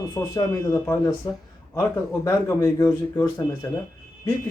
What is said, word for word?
sosyal medyada paylaşsa, arka o Bergama'yı görecek görse mesela, bir kişi